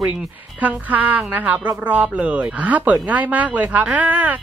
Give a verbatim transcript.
ปริงข้างๆนะครับรอบๆเลยอ่าเปิดง่ายมากเลยครับอ่า